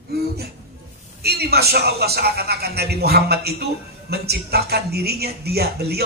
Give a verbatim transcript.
Enggak. Ini Masya Allah, seakan-akan Nabi Muhammad itu menciptakan dirinya, dia beliau